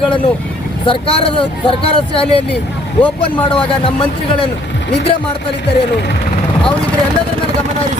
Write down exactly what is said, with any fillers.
ಗಳನ್ನು ಸರ್ಕಾರದ ಸರ್ಕಾರದ ಶಾಲೆಯಲ್ಲಿ ಓಪನ್ ಮಾಡುವಾಗ ನಮ್ಮ ಮಂತ್ರಿಗಳನ್ನು ನಿದ್ರೆ ಮಾಡ್ತಾ ಇದ್ದಾರೇನು? ಅವರಿದ್ರೆ ಎಲ್ಲದರ ಮೇಲೆ ಗಮನ ಹರಿಸಿ